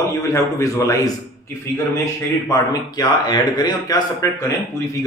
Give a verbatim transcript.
you will have to visualise कि figure में shaded part में क्या ऐड करें और क्या सेपरेट करें पूरी फिगर